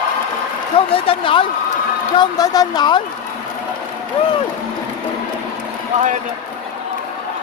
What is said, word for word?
Không thể tin nổi, không thể tin nổi.